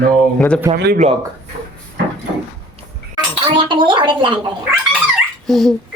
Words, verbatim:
No. That's a family vlog.